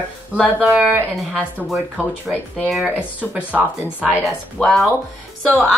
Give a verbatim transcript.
leather and it has the word Coach right there. It's super soft inside as well. So